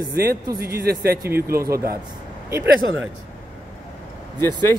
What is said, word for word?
trezentos e dezessete mil quilômetros rodados. Impressionante. dezesseis